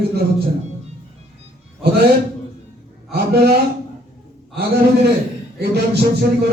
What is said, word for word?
হচ্ছে না। অতএব আপনারা আগামী দিনে এই দল শক্তিশালী